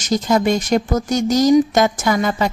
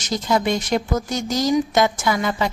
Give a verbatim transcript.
শেখাবে। সে প্রতিদিন তার ছানা পাখি